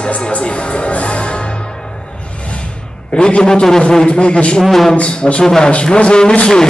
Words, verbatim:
Ez mi az életünk? Régi motoros volt mégis újonc a csodás Mező Misi!